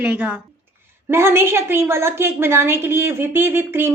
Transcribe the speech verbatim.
मिलेगा। मैं हमेशा क्रीम वाला केक बनाने के लिए व्हिपी व्हिप क्रीम